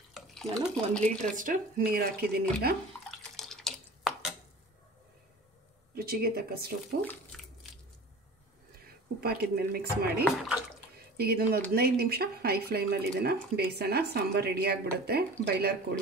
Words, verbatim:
ನಾನು ಒಂದು ಲೀಟ್ರಷ್ಟು ನೀರು ಹಾಕಿದ್ದೀನಿ. ಈಗ ರುಚಿಗೆ ತಕ್ಕಷ್ಟು ಉಪ್ಪು ಉಪ್ಪು ಹಾಕಿದ್ಮೇಲೆ ಮಿಕ್ಸ್ ಮಾಡಿ ಈಗ ಇದೊಂದು ಹದಿನೈದು ನಿಮಿಷ ಹೈ ಫ್ಲೇಮಲ್ಲಿ ಇದನ್ನು ಬೇಯಿಸೋಣ. ಸಾಂಬಾರು ರೆಡಿ ಆಗಿಬಿಡುತ್ತೆ. ಬಾಯ್ಲರ್ ಕೋಳಿ